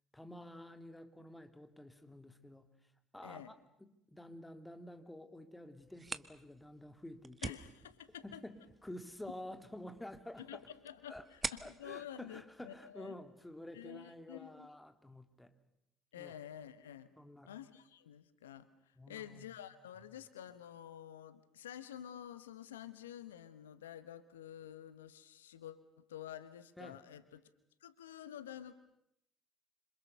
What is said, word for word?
たまに学校の前通ったりするんですけど、あー、ま、ええ。だんだんだんだんこう置いてある自転車の数がだんだん増えていって、くっそーと思いながら、あ、そうなんですうん、ね。潰れてないえわーと思って、ええええええ。そんな、あ、そうなんですか。え、じゃあ、あの、あれですか、あの、最初のそのさんじゅうねんの大学の仕事はあれですか、ええっと、近くの大学